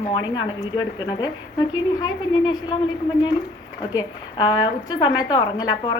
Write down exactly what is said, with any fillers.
Morning ആണ് video എടുക്കുന്നത്. നോക്കിയാൽ ഹായ് പഞ്ഞാനി, അസ്സലാമു അലൈക്കും പഞ്ഞാനി. ഓക്കെ, ഉച്ച സമയത്ത് ഉറങ്ങില്ല. അപ്പോൾ